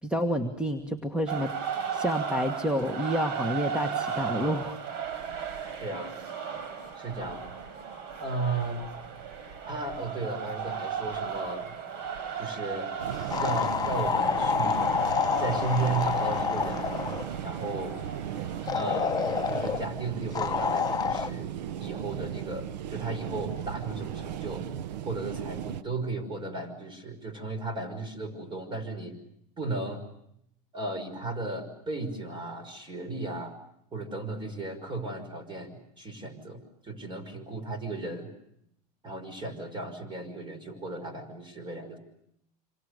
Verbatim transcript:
比较稳定，就不会什么像白酒、医药行业大起大落。是啊，是这样。嗯、呃，啊，哦对了，安哥还说什么，就是让让我们去在身边找到一个人，然后呃，他的假定就会让他是以后的这个，就他以后达成什么成就，获得的财富，你都可以获得百分之十，就成为他百分之十的股东，但是你不能。呃，以他的背景啊、学历啊，或者等等这些客观的条件去选择，就只能评估他这个人，然后你选择这样身边的一个人去获得他百分之十未来的。